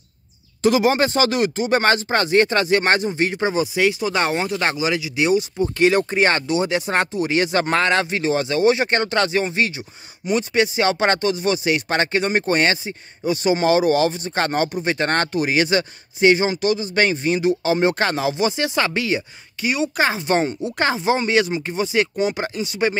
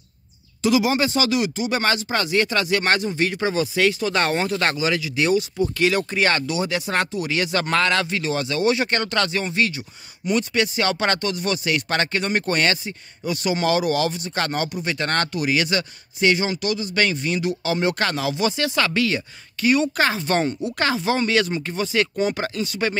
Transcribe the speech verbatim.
Tudo bom, pessoal do YouTube? É mais um prazer trazer mais um vídeo para vocês. Toda a honra, toda a glória de Deus, porque Ele é o Criador dessa natureza maravilhosa. Hoje eu quero trazer um vídeo muito especial para todos vocês. Para quem não me conhece, eu sou Mauro Alves do canal Aproveitando a Natureza. Sejam todos bem-vindos ao meu canal. Você sabia que o carvão, o carvão mesmo que você compra em supermercado,